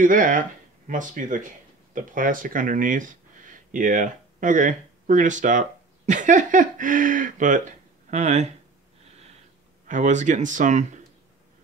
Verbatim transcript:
Do that. Must be the, the plastic underneath. Yeah. Okay. We're gonna stop. But I, I was getting some